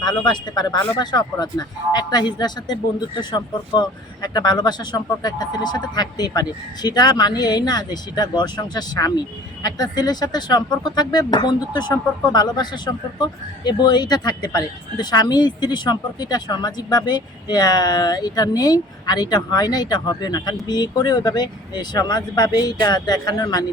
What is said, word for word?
ভালোবাসতে পারে, ভালোবাসা অপরাধ না। একটা হিজড়ার সাথে বন্ধুত্ব সম্পর্ক, একটা ভালোবাসার সম্পর্ক একটা ছেলের সাথে থাকতেই পারে। সেটা মানে এই না যে সেটা ঘর সংসার স্বামী। একটা ছেলের সাথে সম্পর্ক থাকবে, বন্ধুত্ব সম্পর্ক, ভালোবাসার সম্পর্ক এবং এইটা থাকতে পারে, কিন্তু স্বামী স্ত্রীর সম্পর্ক এটা সামাজিকভাবে এটা নেই, আর এটা হয় না, এটা হবে না। কারণ বিয়ে করে ওইভাবে সমাজভাবে এটা দেখানোর মানে